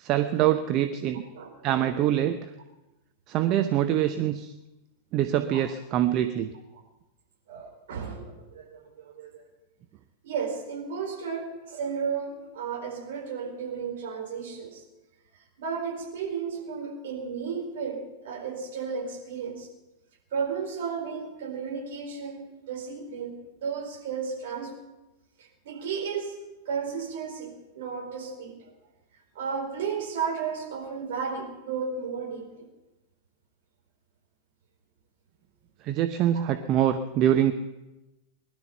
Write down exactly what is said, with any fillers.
Self doubt creeps in. Am I too late? Some days motivation disappears completely. Yes, imposter syndrome uh, is brutal during transitions, but experience from any field uh, is still experienced. Problem solving, communication, discipline, those skills transfer. The key is consistency, not the speed. Uh, late starters often value growth more deeply. Rejections hurt more during